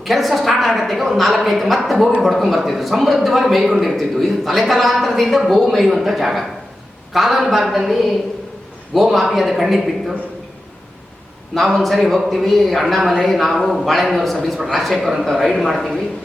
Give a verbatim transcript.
ಕೆಲಸ ಸ್ಟಾರ್ಟ್ ಆಗತ್ತೆಗೆ ಒಂದು ನಾಲ್ಕೈದು ಮತ್ತೆ ಹೋಗಿ ಹೊಡ್ಕೊಂಡ್ ಬರ್ತಿದ್ರು, ಸಮೃದ್ಧವಾಗಿ ಮೇಯ್ಕೊಂಡಿರ್ತಿದ್ವು. ಇದು ತಲೆ ತಲಾಂತರದಿಂದ ಗೋವು ಮೇಯುವಂಥ ಜಾಗ. ಕಾಲನ ಭಾಗದಲ್ಲಿ ಗೋಮಾಪಿ ಅದು ಕಣ್ಣಿಗೆ ಬಿತ್ತು. ನಾವೊಂದ್ಸರಿ ಹೋಗ್ತೀವಿ, ಅಣ್ಣಾಮಲೈ ನಾವು ಬಾಳೆಹೊನ್ನೂರು ಸಬ್ ಇನ್ಸ್ಪೆಕ್ಟರ್ ರಾಜಶೇಖರ್ ಅಂತ ರೈಡ್ ಮಾಡ್ತೀವಿ.